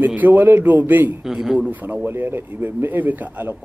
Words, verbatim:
Mais kɛwale dɔw bɛ yen i b'olu fana waleya dɛ i bɛ mais e bɛ ka Ala